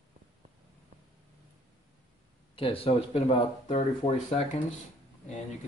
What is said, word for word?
Okay, so it's been about thirty, forty seconds, and you can